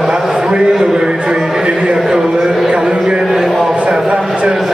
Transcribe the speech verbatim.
That's three, we're going to Ilya Kalugin of Southampton.